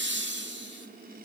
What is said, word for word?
(no speech)